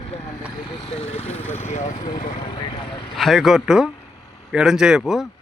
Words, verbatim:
high court ఎడం చేయపు